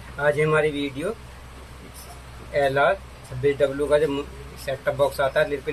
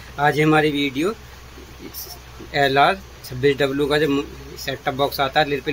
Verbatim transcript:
आज हमारी video L R छब्बीस डब्ल्यू का जो सेटअप बॉक्स आता है